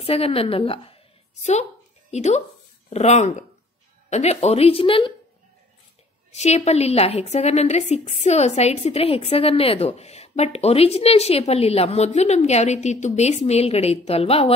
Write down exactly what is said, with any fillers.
Seven ಅನ್ನಲ್ಲ. So ಇದು wrong, ಅಂದ್ರೆ ಒರಿಜಿನಲ್ ಶೇಪ್ ಅಲ್ಲಿ ಇಲ್ಲ. ಹೆಕ್ಸಾಗನ್ ಅಂದ್ರೆ ಸಿಕ್ಸ್ ಸೈಡ್ಸ್ ಇದ್ರೆ ಹೆಕ್ಸಾಗನ್ನೇ ಅದು, ಬಟ್ ಒರಿಜಿನಲ್ ಶೇಪ್ ಅಲ್ಲಿ ಇಲ್ಲ. ಮೊದಲು ನಮ್ಗೆ ಯಾವ ರೀತಿ ಇತ್ತು, ಬೇಸ್ ಮೇಲ್ಗಡೆ ಇತ್ತು ಅಲ್ವಾ,